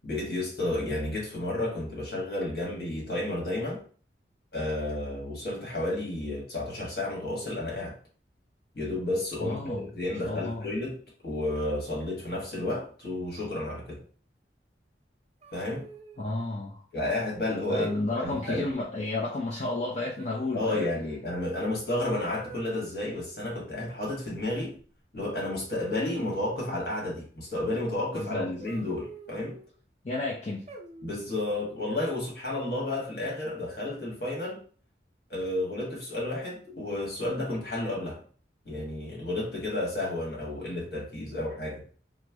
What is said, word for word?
بقيت يا اسطى يعني جيت في مره كنت بشغل جنبي تايمر دايما. آه وصلت حوالي تسعتاشر ساعه متواصل انا قاعد. يا دوب بس قمت واو، ما مرتين شاء دخلت الله. التويلت وصليت في نفس الوقت وشكرا على كده. فاهم؟ اه، قاعد بقى اللي هو ده ايه ده رقم كبير، انا. م- يعني رقم ما شاء الله، فاهم، مهول، اه فاهم. يعني انا انا مستغرب انا قعدت كل ده ازاي، بس انا كنت قاعد حاطط في دماغي اللي هو انا مستقبلي متوقف على القعده دي، مستقبلي متوقف على بالظبط. اليومين دول. فاهم؟ يا لكن. بالظبط والله. وسبحان الله بقى في الاخر دخلت الفاينل. آه، غلطت في سؤال واحد والسؤال ده كنت حله قبلها. يعني غلطت كده سهوا او قله تركيز او حاجه.